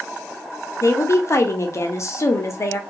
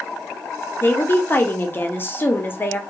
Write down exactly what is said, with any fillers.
They will be fighting again as soon as they are